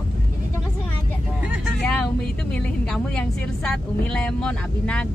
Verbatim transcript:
Itu cuma sengaja doang. Iya, Umi itu milihin kamu yang sirsat, Umi lemon, Abi naga.